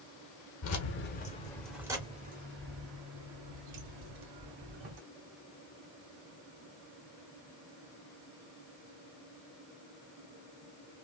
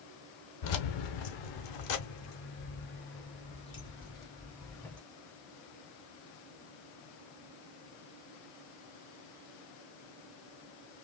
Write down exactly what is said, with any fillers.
(no speech)